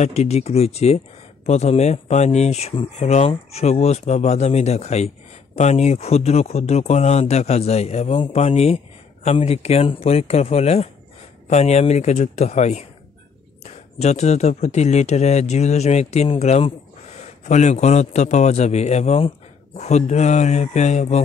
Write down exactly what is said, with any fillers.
চারটি দিক রয়েছে। প্রথমে পানির রং সবুজ বা বাদামি দেখায়, পানির ক্ষুদ্র ক্ষুদ্র কণা দেখা যায় এবং পানি আমেরিকান পরীক্ষার ফলে পানি আমেরিকা যুক্ত হয়। যথাযথ প্রতি লিটারে জিরো দশমিক তিন গ্রাম ফলে ঘনত্ব পাওয়া যাবে এবং ক্ষুদ্র এবং